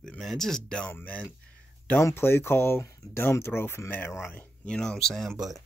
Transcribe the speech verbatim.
man. Just dumb, man. Dumb play call, dumb throw from Matt Ryan. You know what I'm saying? But